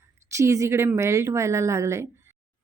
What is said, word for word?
चीज इकडे मेल्ट व्हायला लागलं आहे.